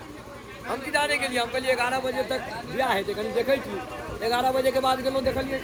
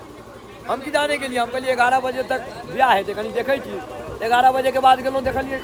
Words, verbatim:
हम की जाने के लिए हम कहलिए ग्यारह बजे तक ब्याह है, कहीं देखे छी ग्यारह बजे के बाद गेलों देखलिए